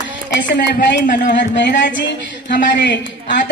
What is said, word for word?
ऐसे मेरे भाई मनोहर मेहरा जी, हमारे